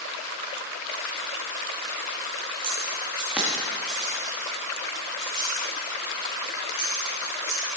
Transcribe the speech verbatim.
(no speech)